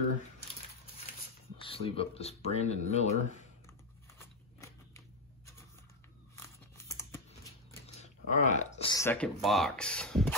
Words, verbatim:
Sleeve up this Brandon Miller. All right, second box.